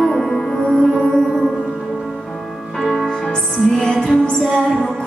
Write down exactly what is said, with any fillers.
С ветром за руку.